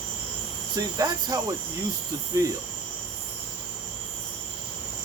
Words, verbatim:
See, that's how it used to feel.